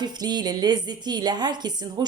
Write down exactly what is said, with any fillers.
hafifliğiyle, lezzetiyle herkesin hoş